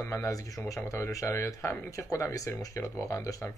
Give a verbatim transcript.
من نزدیکشون باشم با توجه به شرایط، هم اینکه خودم یه سری مشکلات واقعا داشتم